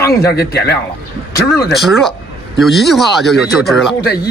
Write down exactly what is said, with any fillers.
当一下给点亮了，直了，直了，有一句话就有就直了。这一